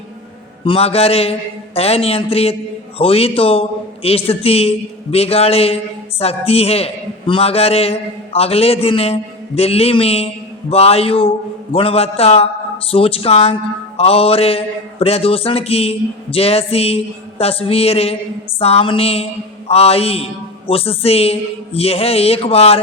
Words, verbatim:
मगर अनियंत्रित हुई तो स्थिति बिगाड़ सकती है। मगर अगले दिन दिल्ली में वायु गुणवत्ता सूचकांक और प्रदूषण की जैसी तस्वीर सामने आई, उससे यह एक बार